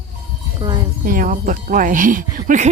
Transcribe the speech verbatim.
กล้วยนี่ยังว่าเปลือกกล้วย